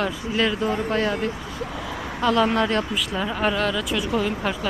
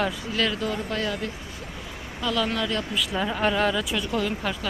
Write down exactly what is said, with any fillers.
İleri doğru bayağı bir alanlar yapmışlar. Ara ara çocuk oyun parkları.